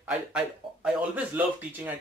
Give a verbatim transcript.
I, I, I always love teaching at